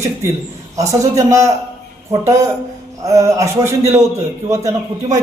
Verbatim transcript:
शकतील असं जो त्यांना खोटं आश्वासन दिलं होतं किंवा त्यांना खोटी माहिती